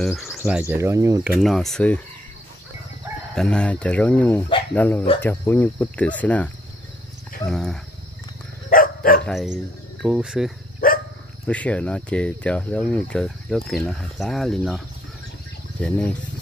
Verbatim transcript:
lại chả rau nhu cho nó sư ta na chả rau nhu đó là cho phú nhu cút tự sư nào lại phú sư lúc xưa nó chỉ cho rau nhu cho rau tiền nó lá lên nó cho nên